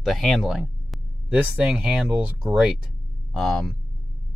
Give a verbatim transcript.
the handling. This thing handles great. Um,